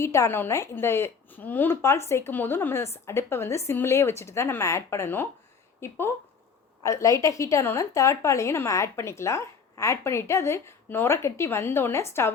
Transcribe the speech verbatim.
Heat ஆனோடனே இந்த மூணு பால் சேர்க்கும் போதும் நம்ம அடுப்பை வந்து சிம்லேயே வச்சுட்டு தான் நம்ம ஆட் பண்ணணும். இப்போது அது லைட்டாக ஹீட் ஆனோடனே தேர்ட் பாலையும் நம்ம ஆட் பண்ணிக்கலாம். ஆட் பண்ணிவிட்டு அது நுர கட்டி வந்தோடனே ஸ்டவ்